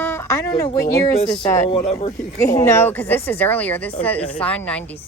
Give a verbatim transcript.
Uh, I don't know what Columbus year is this at. Or whatever he called no, because this is earlier. This okay. says signed ninety-six.